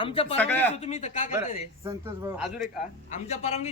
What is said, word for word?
आमच्या परवानगी तुम्ही तर का करता रे संतोष भाऊ? अजून एक आमच्या परवानगी